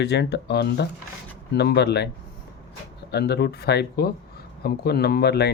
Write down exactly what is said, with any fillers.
present on the number line, under root five को हमको number line